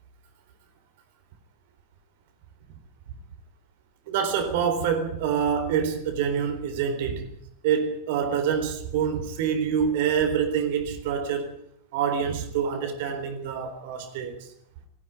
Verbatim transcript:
That's a perfect. Uh, it's genuine, isn't it? It uh, doesn't spoon feed you everything. It structure audience to understanding the uh, stakes.